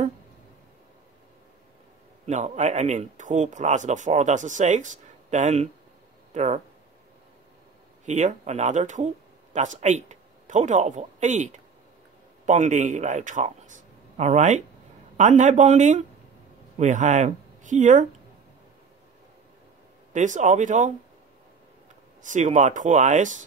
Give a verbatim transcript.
No, I, I mean two plus the four, that's six. Then there, here, another two. That's eight. Total of eight bonding electrons. All right? Anti-bonding, we have here this orbital, sigma two s,